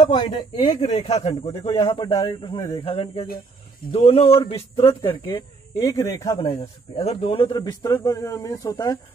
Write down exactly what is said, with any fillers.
Point है, एक रेखाखंड को देखो यहाँ पर डायरेक्ट उसने रेखाखंड कह दिया, दोनों ओर विस्तृत करके एक रेखा बनाई जा सकती है। अगर दोनों तरफ विस्तृत मीन्स होता है